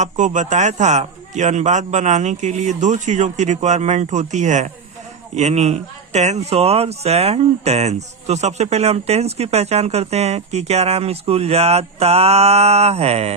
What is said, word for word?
आपको बताया था कि अनुपात बनाने के लिए दो चीजों की रिक्वायरमेंट होती है, यानी टेंस और सेंटेंस। तो सबसे पहले हम टेंस की पहचान करते हैं कि क्या राम स्कूल जाता है।